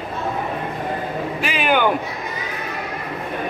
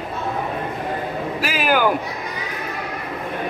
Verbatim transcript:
Damn!